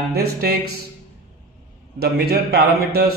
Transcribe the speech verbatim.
And this takes the measure parameters